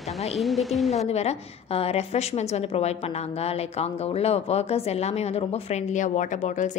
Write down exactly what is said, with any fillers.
இன் பிட்வீனில் வந்து வேறு ரெஃப்ரெஷ்மெண்ட்ஸ் வந்து ப்ரொவைட் பண்ணாங்க. லைக் அங்கே உள்ள ஒர்க்கர்ஸ் எல்லாமே வந்து ரொம்ப ஃப்ரெண்ட்லியாக வாட்டர் பாட்டில்ஸ்